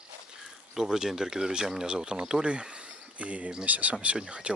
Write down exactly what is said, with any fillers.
Добрый день, дорогие друзья, меня зовут Анатолий, и вместе с вами сегодня хотел